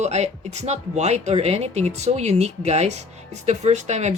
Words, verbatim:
I, it's not white or anything. It's so unique, guys. It's the first time I've